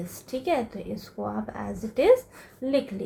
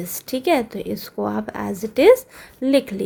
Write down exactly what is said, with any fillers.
ठीक है, तो इसको आप एज इट इज़ लिख लीजिए।